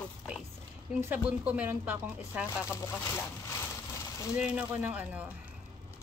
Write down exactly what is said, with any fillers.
toothpaste. Yung sabon ko, meron pa akong isa, kakabukas lang. Bumili rin ako ng ano,